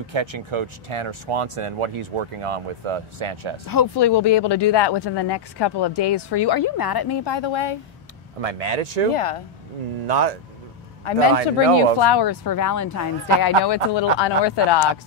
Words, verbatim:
catching coach Tanner Swanson and what he's working on with uh, Sanchez. Hopefully we'll be able to do that within the next couple of days for you. Are you mad at me, by the way? Am I mad at you? Yeah. Not. I meant to bring you flowers for Valentine's Day. I know it's a little unorthodox.